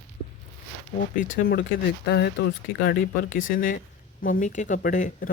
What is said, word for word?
वो पीछे मुड़ के देखता है तो उसकी गाड़ी पर किसी ने मम्मी के कपड़े